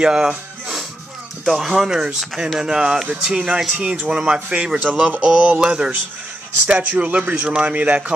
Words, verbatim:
Uh, the Hunters and then uh, the T nineteen is one of my favorites. I love all leathers. Statue of Liberties remind me of that color.